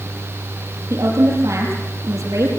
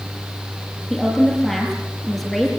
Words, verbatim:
He opened the flask and was raised